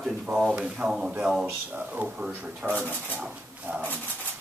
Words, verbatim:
involved in Helen Odell's uh, O P E R S retirement account. Um,